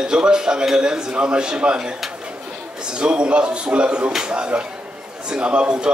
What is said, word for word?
Njoba sihlanganyele emzini wamashimane sizobunga usuku lakhe lokuzalwa singamabutho